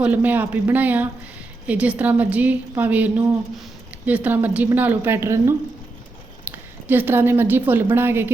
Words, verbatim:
ਫੁੱਲ ਮੈਂ ਆਪ ਹੀ ਬਣਾਇਆ। ਇਹ ਜਿਸ ਤਰ੍ਹਾਂ ਮਰਜ਼ੀ ਭਾਵੇਂ ਇਹਨੂੰ ਜਿਸ ਤਰ੍ਹਾਂ ਮਰਜ਼ੀ ਬਣਾ ਲਓ ਪੈਟਰਨ ਨੂੰ, ਜਿਸ ਤਰ੍ਹਾਂ ਦੇ ਮਰਜ਼ੀ ਫੁੱਲ ਬਣਾ ਕੇ